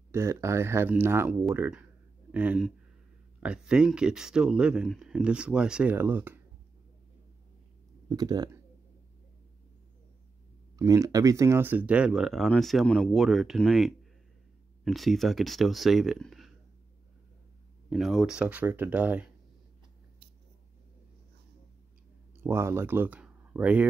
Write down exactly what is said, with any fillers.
that I have not watered. And I think it's still living. And this is why I say that. Look. Look at that. I mean, everything else is dead, but honestly, I'm going to water it tonight and see if I could still save it. You know, it would suck for it to die. Wow, like look, right here.